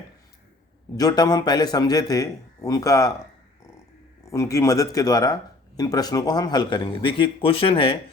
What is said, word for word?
जो टर्म हम पहले समझे थे उनका उनकी मदद के द्वारा इन प्रश्नों को हम हल करेंगे। देखिए क्वेश्चन है